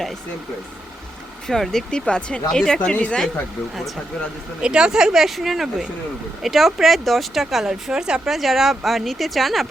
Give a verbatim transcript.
price same price sure দেখতেই পাচ্ছেন এটা একটা ডিজাইন থাকবে উপরে থাকবে রাজস্থানি এটাও থাকবে একশো নিরানব্বই এটাও প্রায় দশটা কালার শিওর আপনারা যারা নিতে চান